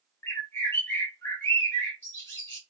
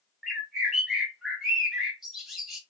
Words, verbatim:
(no speech)